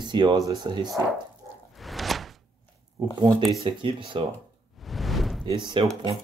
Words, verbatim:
Deliciosa essa receita. O ponto é esse aqui, pessoal. Esse é o ponto